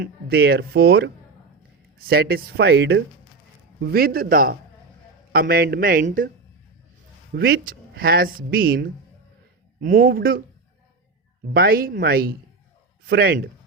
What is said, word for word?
therefore satisfied with the amendment which has been moved by my friend